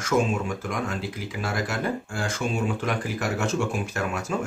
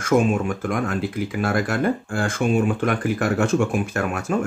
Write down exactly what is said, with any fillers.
ሾው ሞር መጥቷን አንዴ ክሊክ እናረጋለን ሾው ሞር መጥቷን ክሊክ አድርጋችሁ በኮምፒውተር ማለት ነው